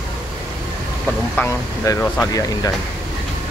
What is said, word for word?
penumpang dari Rosalia Indah ini.